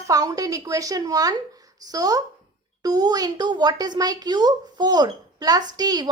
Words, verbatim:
found in equation one. So two into what is my q? four plus t.